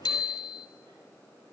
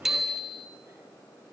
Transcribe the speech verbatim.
(no speech)